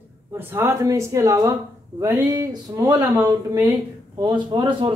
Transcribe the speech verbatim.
और साथ में इसके अलावा वेरी स्मॉल अमाउंट में फॉस्फोरस और